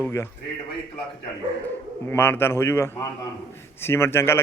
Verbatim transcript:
ਹੋਊਗਾ ਰੇਟ ਬਾਈ ਇੱਕ ਲੱਖ ਚਾਲੀ ਹਜ਼ਾਰ ਮਾਨਦਾਨ ਹੋ ਜਾਊਗਾ ਮਾਨਦਾਨ ਸੀਮੈਂਟ ਚੰਗਾ